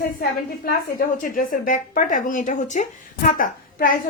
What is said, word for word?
Seventy plus. এটা হচ্ছে ড্রেসের ব্যাক পার্ট এবং এটা হচ্ছে হাতা। প্রাইস